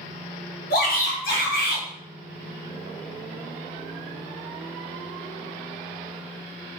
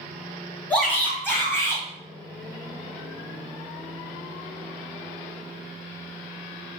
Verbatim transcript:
(no speech)